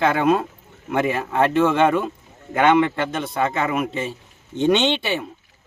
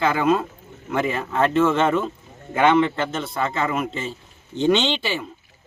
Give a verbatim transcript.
పరిష్కారము మరి ఆర్డీఓ గారు గ్రామ పెద్దల సహకారం ఉంటే ఎనీ టైం